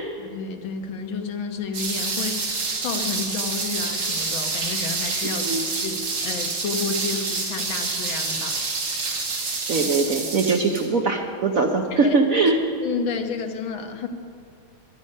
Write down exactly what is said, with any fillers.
对对，可能就真的是有一点会造成焦虑啊什么的。我感觉人还是要去呃多多接触一下大自然吧。对对对，那就去徒步吧，多走走。嗯，对，这个真的。